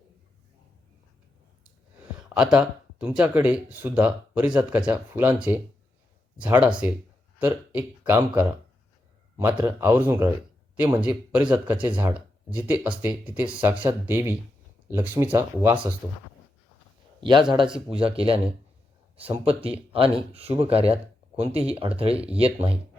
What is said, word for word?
आता तुमच्याकडे सुद्धा परिजातकाच्या फुलांचे झाड असेल तर एक काम करा, मात्र आवर्जून करावे, ते म्हणजे परिजातकाचे झाड जिथे असते तिथे साक्षात देवी लक्ष्मीचा वास असतो. या झाडाची पूजा केल्याने संपत्ती आणि शुभ कार्यात कोणतेही अडथळे येत नाही.